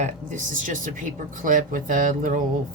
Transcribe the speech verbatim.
Uh, this is just a paper clip with a little